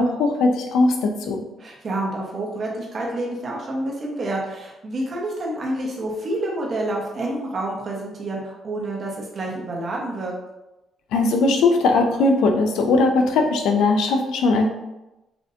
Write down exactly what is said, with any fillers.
auch hochwertig aus dazu. Ja, und auf Hochwertigkeit lege ich ja auch schon ein bisschen Wert. Wie kann ich denn eigentlich so viele Modelle auf engem Raum präsentieren, ohne dass es gleich überladen wirkt? Also bestufte Acrylpodeste oder aber Treppenständer schaffen schon ein